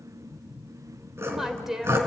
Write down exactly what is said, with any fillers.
My dear